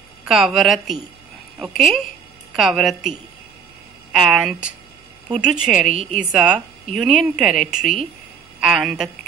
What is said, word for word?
Kavarati. Okay, Kavarati. And Puducherry is a union territory, and the